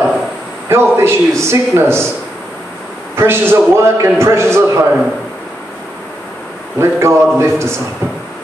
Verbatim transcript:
health issues, sickness, pressures at work and pressures at home. Let God lift us up.